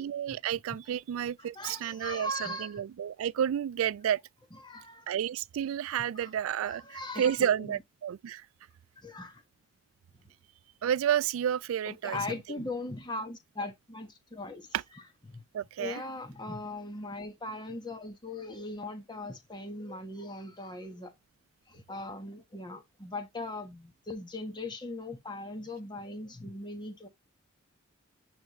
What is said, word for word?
Till I complete my fifth standard or something like that. I couldn't get that. I still have that uh, craze on that phone. Which was your favorite Okay, toy? I too Something. don't have that much choice. Okay. Yeah, uh, my parents also will not uh, spend money on toys. Um, yeah, but uh, this generation, no parents are buying so many toys.